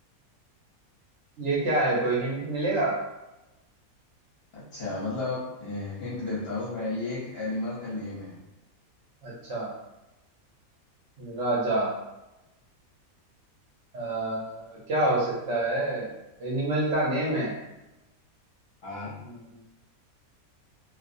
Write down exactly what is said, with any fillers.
ये क्या है, कोई हिंट मिलेगा? अच्छा मतलब हिंट देता हूँ मैं, ये एक एनिमल का नेम है। अच्छा। राजा। आ, क्या हो सकता है? एनिमल का नेम है। हाँ। हम्म,